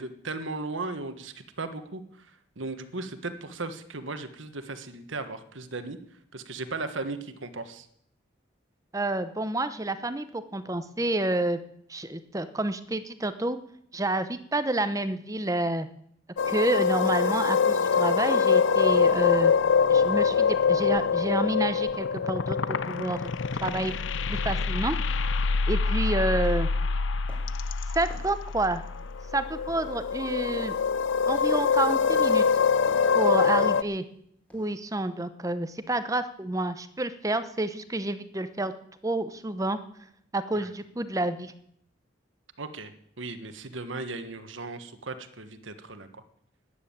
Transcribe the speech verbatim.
de tellement loin et on discute pas beaucoup. Donc du coup, c'est peut-être pour ça aussi que moi j'ai plus de facilité à avoir plus d'amis, parce que j'ai pas la famille qui compense. Euh, bon, moi, j'ai la famille pour compenser. Euh, je- t- comme je t'ai dit tantôt, j'habite pas de la même ville euh, que euh, normalement à cause du travail. J'ai été, euh, je me suis, dé- j'ai, j'ai emménagé quelque part d'autre pour pouvoir travailler plus facilement. Et puis, euh, ça dépend quoi. Ça peut prendre une- environ quarante-cinq minutes pour arriver où ils sont. Donc, euh, c'est pas grave pour moi. Je peux le faire. C'est juste que j'évite de le faire trop souvent à cause du coût de la vie. Ok, oui, mais si demain il y a une urgence ou quoi, tu peux vite être là, quoi.